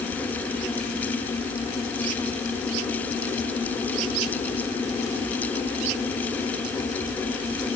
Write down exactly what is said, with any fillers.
(no speech)